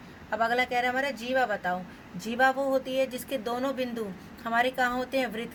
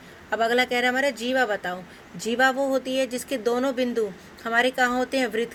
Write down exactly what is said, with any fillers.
अब अगला कह रहा है हमारा जीवा बताओ। जीवा वो होती है जिसके दोनों बिंदु हमारे कहाँ होते हैं, वृत्त